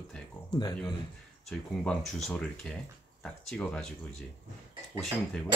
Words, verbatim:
되고 네. 아니면 저희 공방 주소를 이렇게 딱 찍어 가지고 이제 오시면 되고요.